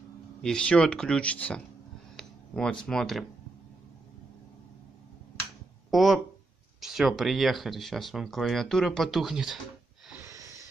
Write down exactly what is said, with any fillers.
И все отключится. Вот, смотрим. О, все, приехали. Сейчас вон клавиатура потухнет.